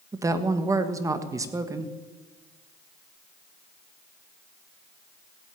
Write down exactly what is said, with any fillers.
But that one word was not to be spoken.